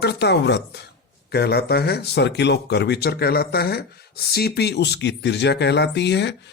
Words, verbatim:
कर्तावृत्त कहलाता है, circle of curvature कहलाता है, सीपी उसकी त्रिज्या कहलाती है,